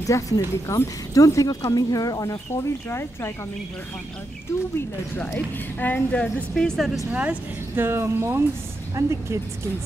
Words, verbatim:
definitely come. Don't think of coming here on a four-wheel drive, try coming here on a two-wheeler drive. And uh, the space that it has, the monks and the kids can